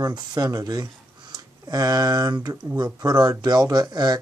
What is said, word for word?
infinity, and we'll put our delta x